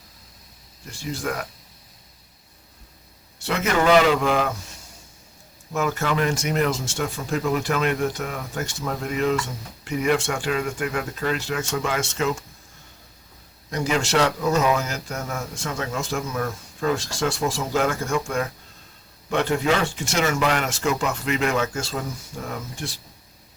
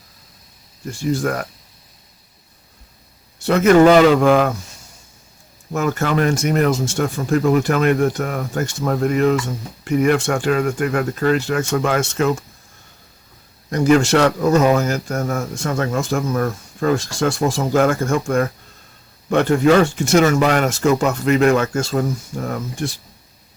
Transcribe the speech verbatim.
Just use that. So I get a lot of uh, a lot of comments, emails, and stuff from people who tell me that uh, thanks to my videos and P D Fs out there, that they've had the courage to actually buy a scope and give a shot overhauling it. And uh, it sounds like most of them are fairly successful, so I'm glad I could help there. But if you are considering buying a scope off of eBay like this one, um, just